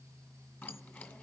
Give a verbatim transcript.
(no speech)